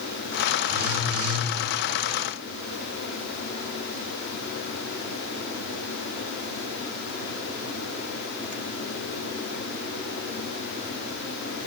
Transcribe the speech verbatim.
(no speech)